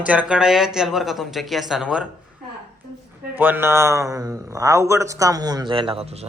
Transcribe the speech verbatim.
चार कडाया येतील बरं का तुमच्या केसांवर, पण अवघडच काम होऊन जाईल का तुझं.